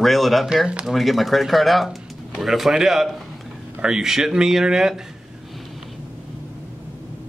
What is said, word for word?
rail it up here? I'm gonna get my credit card out. We're gonna find out. Are you shitting me, internet?